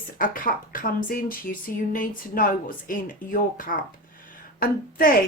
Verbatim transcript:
a cup comes into you, so you need to know what's in your cup. And then